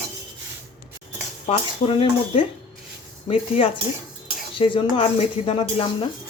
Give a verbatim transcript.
পাঁচ ফোড়নের মধ্যে মেথি আছে, সেই জন্য আর মেথি দানা দিলাম না।